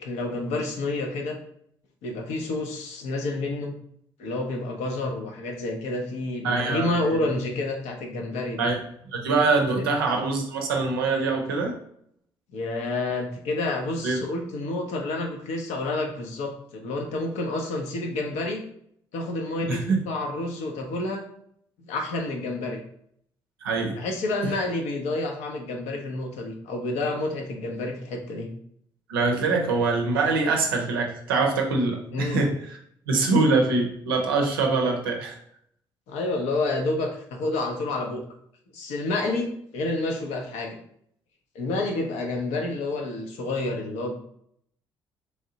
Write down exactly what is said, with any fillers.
لكن لو جمبري صينية كده بيبقى فيه صوص نازل منه، اللي هو بيبقى جزر وحاجات زي كده، فيه بيبقى ليه ايوه ميه اورنج كده بتاعت الجمبري دي. ايوه. دي بقى دقتها على الرز مثلا الميه دي او كده؟ يا انت كده بص قلت النقطة اللي انا كنت لسه اقولها لك بالظبط، اللي هو انت ممكن اصلا تسيب الجمبري، تاخد الميه دي تحطها على الرز وتاكلها، احلى من الجمبري. حقيقي. بحس بقى المقلي بيضيع طعم الجمبري في النقطة دي، او بيضيع متعة الجمبري في الحتة دي. لا قلت لك هو المقلي اسهل في الاكل، تعرف تاكل امم. بسهوله فيه، لا تقشر ولا بتاع. ايوه اللي هو يا دوبك تاخده على طول على بقك. بس المقلي غير المشوي بقى في حاجة، المقلي بيبقى جمبري اللي هو الصغير، اللي هو